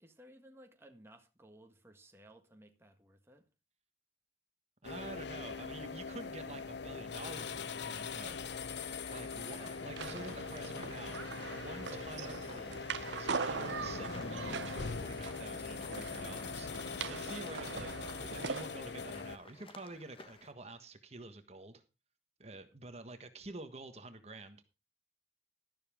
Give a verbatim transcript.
Is there even like enough gold for sale to make that worth it? I don't know. I mean, you, you could get like a million dollars. Like, one, like if you look at the price right now, one ton of gold is seven million two hundred thousand dollars. So theoretically, like, you won't be able to get that in an hour. You could probably get a, a couple ounces or kilos of gold, uh, but uh, like a kilo of gold's a hundred grand.